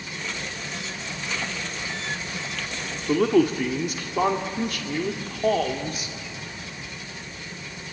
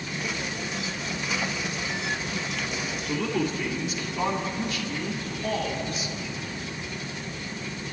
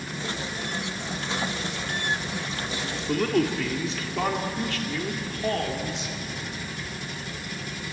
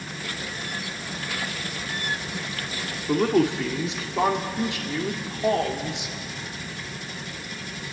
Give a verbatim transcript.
The little things don't push you with palms.